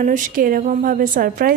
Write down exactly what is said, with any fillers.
মানুষকে এরকমভাবে সারপ্রাইজ